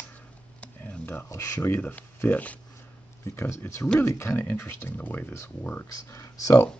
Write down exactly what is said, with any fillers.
and uh, I'll show you the fit, because it's really kind of interesting the way this works. So